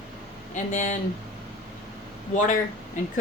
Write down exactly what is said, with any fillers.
and then water and cook.